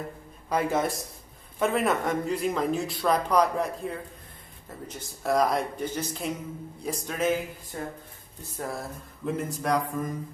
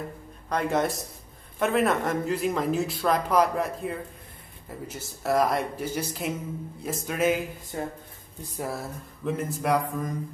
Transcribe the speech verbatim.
Hi guys. By the way, now I'm using my new tripod right here. Which is uh, I just just came yesterday. So this uh, women's bathroom.